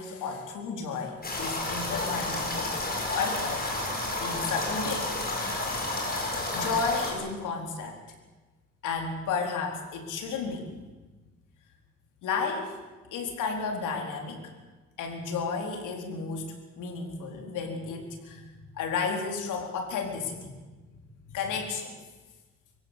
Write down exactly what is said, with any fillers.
or true joy is in the life, but in certain way. Joy isn't constant, and perhaps it shouldn't be. Life is kind of dynamic, and joy is most meaningful when it arises from authenticity, connection,